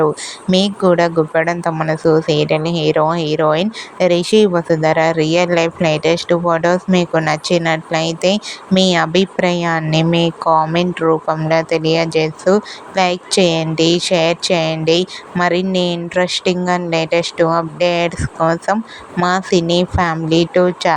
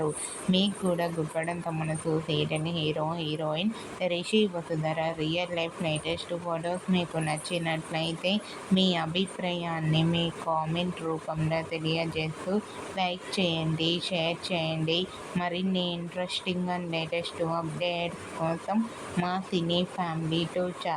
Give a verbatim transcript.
మీకు కూడా గుప్పడంత మనసు serial hero heroine Rishi Vasudhara real life latest photos మీకు నచ్చినట్లయితే మీ అభిప్రాయాన్ని మీ కామెంట్ రూపంలో తెలియజేస్తూ లైక్ చేయండి, షేర్ చేయండి. మరిన్ని ఇంట్రెస్టింగ్ అండ్ లేటెస్ట్ అప్డేట్స్ కోసం మా సినీ ఫ్యామిలీ టూ